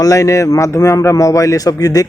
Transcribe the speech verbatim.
অনলাইনের মাধ্যমে আমরা মোবাইলে সব কিছু দেখতে